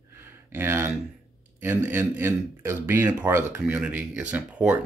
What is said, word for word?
And in, in, in as being a part of the community, it's important